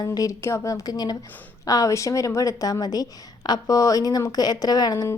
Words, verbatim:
കൊണ്ടിരിക്കും. അപ്പോൾ നമുക്കിങ്ങനെ ആവശ്യം വരുമ്പോൾ എടുത്താൽ മതി. അപ്പോൾ ഇനി നമുക്ക് എത്ര വേണമെന്ന്